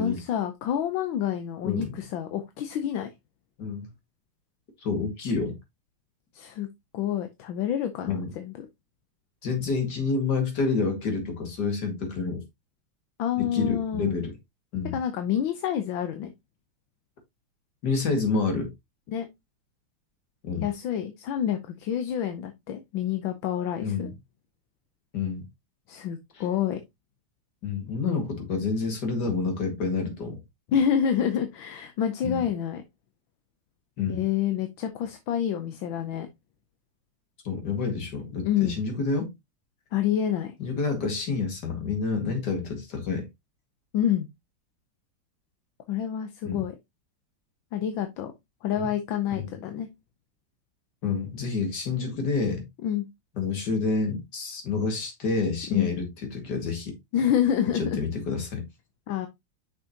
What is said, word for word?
あのさ、カオマンガイのお肉さ、大きすぎない？うん。そう、大きいよ。すっごい。食べれるかな、うん、全部。全然一人前二人で分けるとか、そういう選択もできるレベル。うん、てかなんかミニサイズあるね。ミニサイズもある。ね。うん、安い。さんびゃくきゅうじゅうえんだって。ミニガパオライス。うん。うん、すっごい。うん、女の子とか全然それでもお腹いっぱいになると思う。間違いない。うん、えー、めっちゃコスパいいお店だね。そう、やばいでしょ。だって新宿だよ。うん、ありえない。新宿なんか深夜さ、みんな何食べたって高い。うん。これはすごい。うん、ありがとう。これは行かないとだね。うん、うん、ぜひ新宿で、うん、あの終電逃して深夜いるっていう時はぜひ行っちゃってみてください。あ